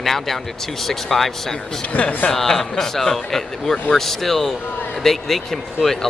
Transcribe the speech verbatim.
Now down to two six five centers. um, so it, we're, we're still, they, they can put a